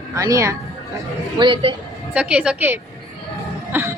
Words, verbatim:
Ani ah. Boleh tu. It's okay, it's okay.